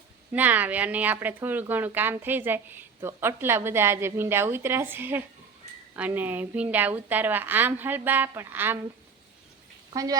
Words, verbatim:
ના આવે અને આપણે થોડું ઘણું કામ થઈ જાય તો આટલા બધા આજે ભીંડા ઉતર્યા છે અને ભીંડા ઉતારવા આમ હલબા પણ આમ ખંજવા